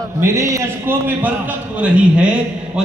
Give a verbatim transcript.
मेरे अश्कों में बरकत हो रही है और